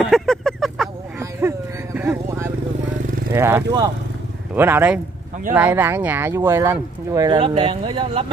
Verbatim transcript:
Dạ. Bữa nào đi? Không nhớ. Đây ra cái nhà dưới quê lên, dưới quê lên. Lắp đèn nữa, lắp